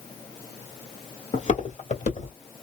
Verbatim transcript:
(no speech)